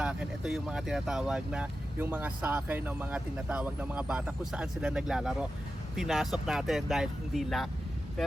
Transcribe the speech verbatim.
akin, ito yung mga tinatawag na yung mga soccer ng mga tinatawag ng mga bata kung saan sila naglalaro. Pinasok natin dahil hindi lock.